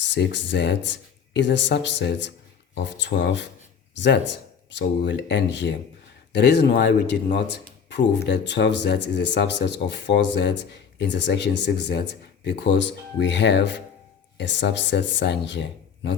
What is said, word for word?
six z is a subset of twelve z. So we will end here. The reason why we did not prove that twelve z is a subset of four z intersection six z because we have a subset sign here, not